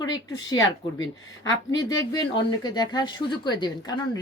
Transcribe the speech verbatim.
করে একটু শেয়ার করবেন, আপনি দেখবেন অন্যকে দেখার সুযোগ করে দেবেন। কারণ